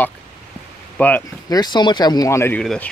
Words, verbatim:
But there's so much I want to do to this